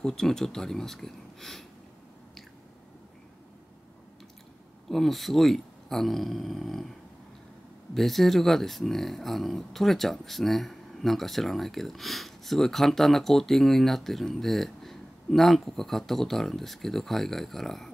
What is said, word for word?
こっちもちょっとありますけど、これはもうすごいあのー、ベゼルがですねあの取れちゃうんですね。なんか知らないけどすごい簡単なコーティングになってるんで、何個か買ったことあるんですけど海外から